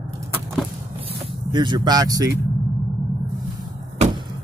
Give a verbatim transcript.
Here's your back seat.